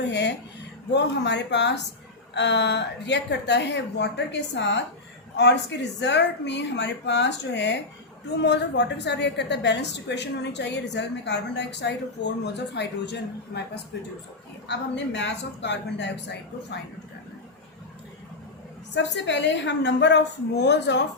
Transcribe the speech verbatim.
है वो हमारे पास रिएक्ट करता है वाटर के साथ और इसके रिजल्ट में हमारे पास जो है टू मोल्स ऑफ वाटर के साथ रिएक्ट करता है। बैलेंस्ड इक्वेशन होनी चाहिए। रिजल्ट में कार्बन डाइऑक्साइड और फोर मोल्स ऑफ हाइड्रोजन हमारे पास प्रोड्यूस होती है। अब हमने मास ऑफ कार्बन डाइऑक्साइड को फाइंड आउट करना है। सबसे पहले हम नंबर ऑफ मोल्स ऑफ